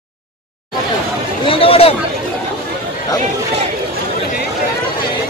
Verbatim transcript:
Ini ada madam.